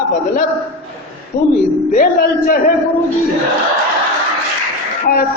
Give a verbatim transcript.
बदलत तुम इतने ललचे हैं गुरुजी।